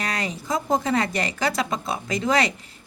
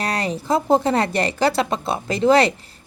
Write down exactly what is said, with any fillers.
ง่ายครอบครัวขนาดใหญ่ก็จะประกอบไปด้วย